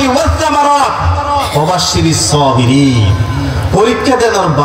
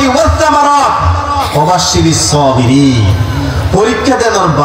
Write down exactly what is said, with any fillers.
পরীক্ষা দেন